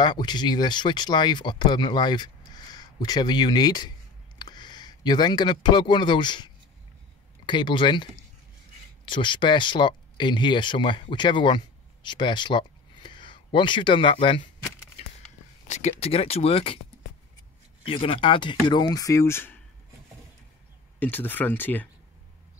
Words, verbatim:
which is either switch live or permanent live, whichever you need. You're then going to plug one of those cables in to a spare slot in here somewhere, whichever one, spare slot. Once you've done that, then to get to get it to work, you're going to add your own fuse into the front here.